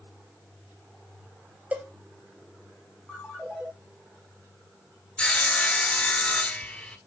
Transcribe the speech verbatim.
(no speech)